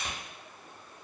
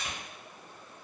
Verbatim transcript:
(no speech)